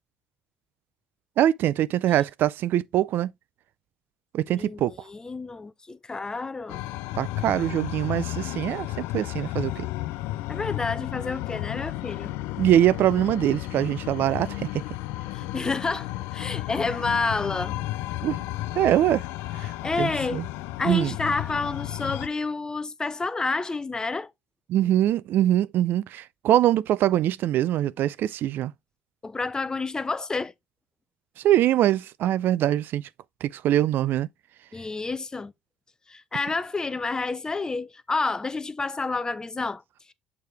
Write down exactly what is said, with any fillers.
É oitenta, oitenta reais, que tá cinco e pouco, né? Oitenta e pouco. Menino, que caro. Tá caro o joguinho, mas assim, é, sempre foi assim, né? Fazer o quê? É verdade, fazer o quê, né, meu filho? E aí é problema deles, pra gente tá barato. É mala. É, ué. Tem que Ei, ser. a gente Hum. tava falando sobre os personagens, né? Era? Uhum, uhum, uhum. Qual o nome do protagonista mesmo? Eu já até esqueci já. O protagonista é você. Sim, mas. Ah, é verdade, a gente tem que escolher o nome, né? Isso. É, meu filho, mas é isso aí. Ó, deixa eu te passar logo a visão.